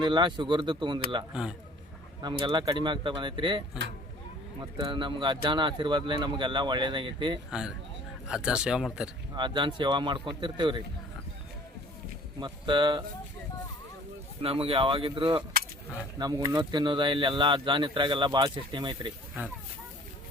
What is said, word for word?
ಇಲ್ಲ ಶುಗರ್ದು ತಗೊಂಡಿಲ್ಲ ನಮಗೆಲ್ಲ ಕಡಿಮೆ ಆಗ್ತಾ ಬಂದೈತ್ರಿ ಮತ್ತು ನಮ್ಗೆ ಅಜ್ಜನ ಆಶೀರ್ವಾದಲೇ ನಮಗೆಲ್ಲ ಒಳ್ಳೇದಾಗೈತಿ ಅಜ್ಜ ಸೇವಾ ಮಾಡ್ತಾರೆ ಅಜ್ಜನ ಸೇವಾ ಮಾಡ್ಕೊತಿರ್ತೀವಿ ರೀ ಮತ್ತು ನಮಗೆ ಯಾವಾಗಿದ್ರು ನಮ್ಗೆ ಉಣ್ಣೋದು ತಿನ್ನೋದ ಇಲ್ಲೆಲ್ಲ ಅಜ್ಜನ ಇತ್ರಾಗೆಲ್ಲ ಭಾಳ ಸಿಸ್ಟಮ್ ಐತ್ರಿ